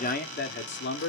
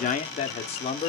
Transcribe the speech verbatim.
giant that had slumbered